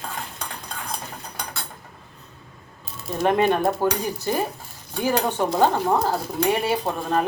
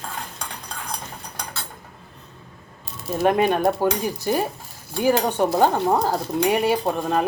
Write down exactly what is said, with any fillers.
எல்லாமே நல்லா பொரிஞ்சிச்சு. ஜீரகம் சோம்பெல்லாம் நம்ம அதுக்கு மேலேயே போடுறதுனால